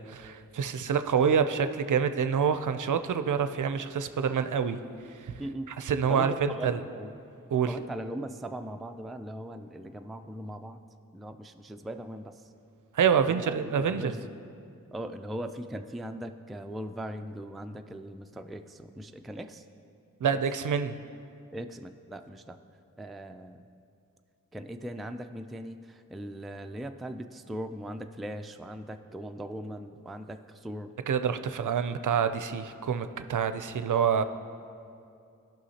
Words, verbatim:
في السلسلة قوية بشكل جامد، لأن هو كان شاطر وبيعرف يعمل شخصية سبايدر مان قوي. م- م. حاسس إن هو، طب انت عارف أنت اتفرجت ال- قول. اتفرجت على اللي هم السبعه مع بعض بقى، اللي هو اللي جمعوا كله مع بعض، اللي هو مش مش سبايدر مان بس. أيوة، افنجر افنجرز. اه اللي هو في كان في عندك وولفارينج، وعندك المستر اكس، مش كان اكس؟ لا، ده اكس مين. اكس مان، لا مش ده. آه كان ايه تاني؟ عندك مين تاني؟ ال- اللي هي بتاع البيت ستورم، وعندك فلاش، وعندك وندر وومن، وعندك ثور. كده ده رحت في العالم بتاع دي سي كوميك، بتاع دي سي اللي هو